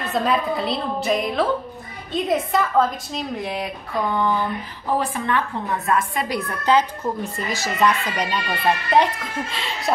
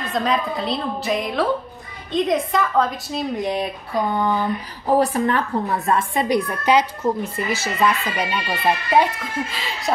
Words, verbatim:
Za mertakalinu dželu ide sa običnim mlijekom. Ovo sam napunila za sebe i za tetku, mislim više za sebe nego za tetku.